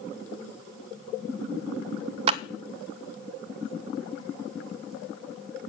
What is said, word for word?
(no speech)